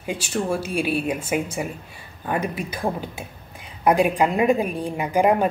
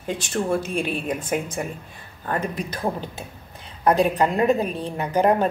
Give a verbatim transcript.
H two ಓ theory ಇದೆಯಲ್ಲ ಸೈನ್ಸಲ್ಲಿ, ಅದು ಬಿದ್ದು ಹೋಗ್ಬಿಡುತ್ತೆ. ಆದರೆ ಕನ್ನಡದಲ್ಲಿ ನಗರ